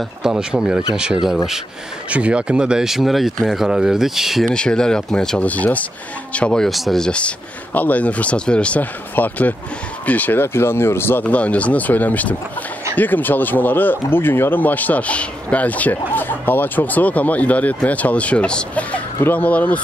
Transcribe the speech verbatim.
Danışmam gereken şeyler var. Çünkü yakında değişimlere gitmeye karar verdik. Yeni şeyler yapmaya çalışacağız. Çaba göstereceğiz. Allah izin fırsat verirse farklı bir şeyler planlıyoruz. Zaten daha öncesinde söylemiştim. Yıkım çalışmaları bugün yarın başlar. Belki. Hava çok soğuk ama idare etmeye çalışıyoruz. Bırakmalarımız